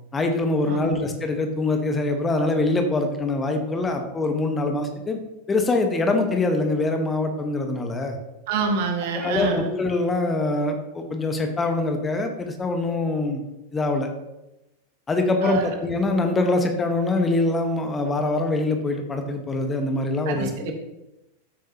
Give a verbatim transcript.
ஞாயிற்றுக்கிழமை ஒரு நாள் ரெஸ்ட் எடுக்க, தூங்குறதுக்கே சரியா போயிரும். அதனால வெளில போறதுக்கான வாய்ப்புகள் அப்போ ஒரு மூணு, நாலு மாசத்துக்கு பெருசா எந்த இடமும் தெரியாதுல்லங்க. வேற மாவட்டம்ங்கிறதுனால. ஆமாங்க. அதனால அ. நட்புகள்லாம் கொஞ்சம் செட் ஆகணுங்கிறதுக்காக பெருசா ஒண்ணும் இதாவல. அதுக்கப்புறம் அ. பார்த்தீங்கன்னா, நண்பர்கள்லாம் செட் ஆனோனே வெளிலலாம் வாரம், வாரம் வெளில போயிட்டு படத்துக்கு போறது அந்த மாரிலாம் ஒரு அது சரி.